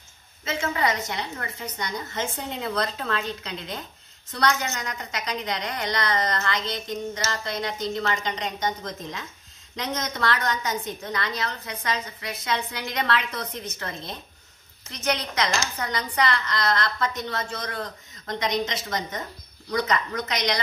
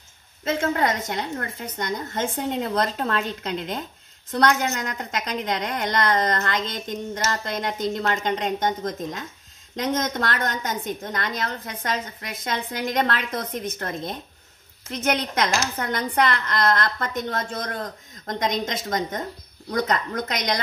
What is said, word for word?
Welcome to Radha channel. ನೋಡಿ friends, ನಾನು ಹಲಸಣ್ಣೆ ಹೊರಟು ಮಾಡಿ ಇಟ್ಕೊಂಡಿದ್ದೆ. ಸುಮಾರು ಜನ ನನ್ನ ಹತ್ರ ತಗೊಂಡಿದ್ದಾರೆ. ಎಲ್ಲ ಹಾಗೆ ತಿಂದ್ರ ಅಥವಾ ಏನೋ ತಿಂಡಿ ಮಾಡ್ಕೊಂಡ್ರೆ ಎಂತ ಅಂತ ಗೊತ್ತಿಲ್ಲ. ನನಗೆ ಇವತ್ತು ಮಾಡುವ ಅಂತ ಅನಿಸಿತ್ತು. ನಾನು ಯಾವಾಗಲೂ ಫ್ರೆಶ್ ಹಲ್ಸ್ ಫ್ರೆಶ್ ಹಲಸಣ್ಣೆ ಮಾಡಿ ತೋರಿಸಿದ್ದು ಇಷ್ಟವರೆಗೆ. ಫ್ರಿಜ್ಜಲ್ಲಿ ಇತ್ತಲ್ಲ ಸರ್, ನಂಗೆ ಸಹ ಅಪ್ಪ ತಿನ್ನುವ ಜೋರು ಒಂಥರ ಇಂಟ್ರೆಸ್ಟ್ ಬಂತು. ಮುಳುಕ ಮುಳುಕ ಇಲ್ಲೆಲ್ಲ